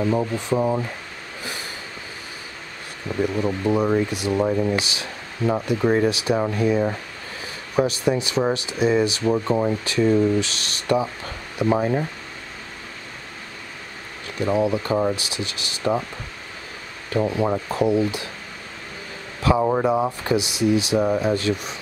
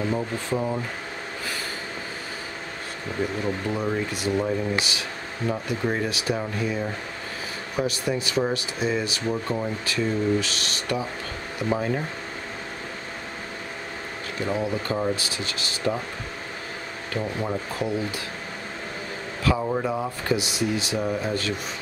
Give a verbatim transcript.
My mobile phone. It's going to be a little blurry because the lighting is not the greatest down here. First things first is we're going to stop the miner. Get all the cards to just stop. Don't want to cold power it off because these, uh, as you've